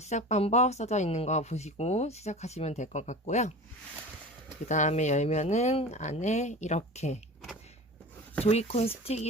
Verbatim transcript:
시작 방법 써져 있는 거 보시고 시작하시면 될 것 같고요. 그 다음에 열면은 안에 이렇게 조이콘 스틱이